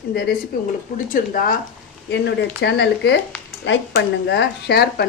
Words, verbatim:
இந்த ரெசிபி உங்களுக்கு பிடிச்சிருந்தா என்னுடைய சேனலுக்கு லைக் பண்ணுங்கள், ஷேர் பண்ணுங்கள்.